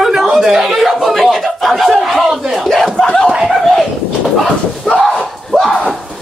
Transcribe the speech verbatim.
Calm down. Calm down. Get the fuck I said calm down. Get the fuck away from me!